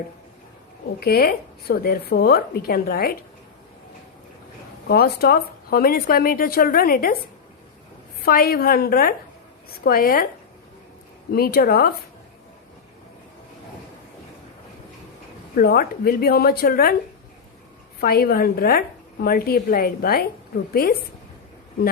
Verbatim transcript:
Okay, so therefore we can write cost of how many square meter, children? It is five hundred square meter of plot will be how much, children? five hundred multiplied by rupees